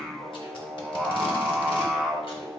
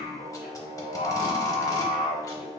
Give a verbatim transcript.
(no speech)